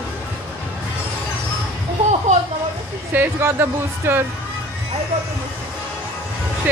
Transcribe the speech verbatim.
Oh, Sage got the booster. I got the booster.